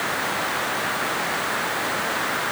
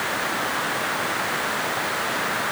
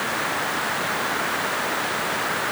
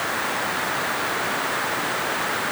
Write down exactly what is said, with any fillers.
(no speech)